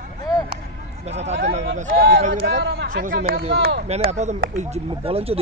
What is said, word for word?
बस आता बस मैंने मैंने आप बोलन